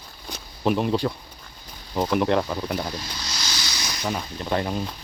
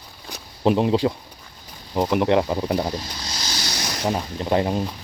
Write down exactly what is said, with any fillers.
pundong negosyo o pundong pera para sa pagtanda natin. Sana bigyan pa tayo ng